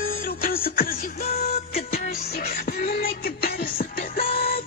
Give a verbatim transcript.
Cause you look good thirsty, I'ma make it better, slip it like